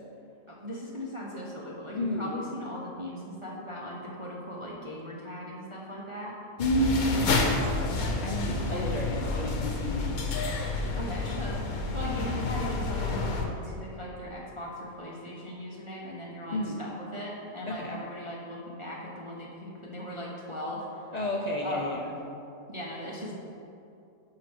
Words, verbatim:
this is gonna sound so silly, but like you've probably seen all the memes and stuff about like the quote unquote like gamer tag and stuff like that. Xbox or PlayStation username, and then you're like stuck with it, and like okay. everybody like looking back at the one they picked when they were like twelve. Oh, okay, yeah, um, yeah. Yeah, it's just